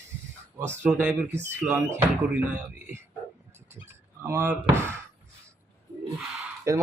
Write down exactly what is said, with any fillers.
অস্ত্র টাইপের কিছু ছিল, আমি খেয়াল করি না। আমি আমার